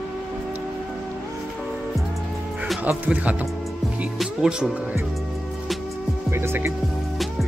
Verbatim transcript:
अब तुम्हें दिखाता हूँ कि स्पोर्ट्स रोल कहाँ है। Wait a second.